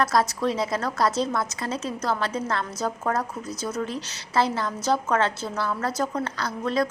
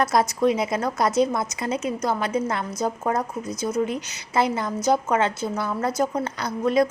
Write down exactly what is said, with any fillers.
কাজ করি না কেন কাজের মাঝখানে কিন্তু আমাদের নাম জপ করা খুবই জরুরি। তাই নাম জপ করার জন্য আমরা যখন আঙ্গুলে